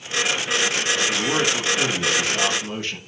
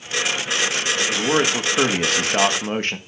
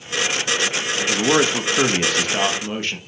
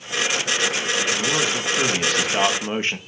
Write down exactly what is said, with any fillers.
The words were courteous and soft-motioned.